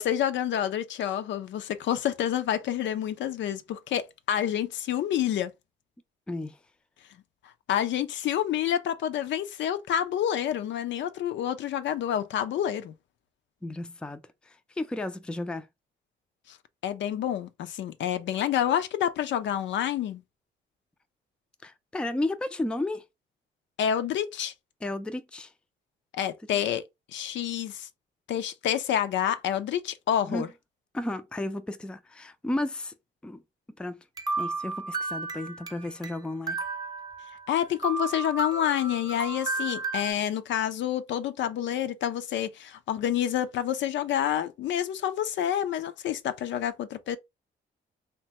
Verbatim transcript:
Você jogando Eldritch Horror, você com certeza vai perder muitas vezes, porque a gente se humilha. É. A gente se humilha pra poder vencer o tabuleiro. Não é nem outro, o outro jogador, é o tabuleiro. Engraçado. Fiquei curiosa pra jogar. É bem bom, assim, é bem legal. Eu acho que dá pra jogar online. Pera, me repete o nome? Eldritch. Eldritch. É T X T C H Eldritch Horror. Aham, uhum. Aí eu vou pesquisar. Mas, pronto, é isso. Eu vou pesquisar depois, então, pra ver se eu jogo online. É, tem como você jogar online. E aí, assim, é, no caso, todo o tabuleiro e tal, você organiza pra você jogar, mesmo só você. Mas eu não sei se dá pra jogar com outra pessoa.